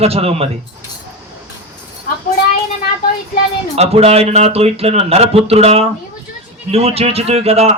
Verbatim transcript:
చదువు మరి. అప్పుడు ఆయన నాతో ఇట్లా నేను అప్పుడు ఆయన నాతో ఇట్లా నరపుత్రుడా, నువ్వు చూచితివి కదా